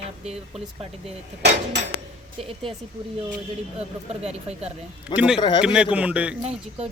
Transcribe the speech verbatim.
ਆਪਦੇ police party ਦੇ ਇੱਥੇ ਪਹੁੰਚੀ ਹਾਂ ਤੇ ਇੱਥੇ ਅਸੀਂ ਪੂਰੀ ਉਹ ਜਿਹੜੀ ਪ੍ਰੋਪਰ ਵੈਰੀਫਾਈ ਕਰ ਰਹੇ ਹਾਂ। ਕਿੰਨੇ ਕਿੰਨੇ ਕੁ ਮੁੰਡੇ? ਨਹੀਂ ਜੀ ਕੋਈ